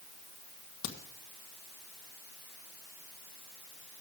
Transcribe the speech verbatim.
(no speech)